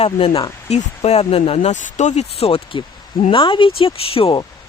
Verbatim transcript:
Впевнена і впевнена на сто відсотків, навіть якщо